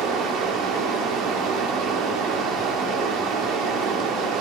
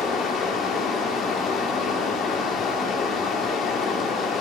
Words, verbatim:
(no speech)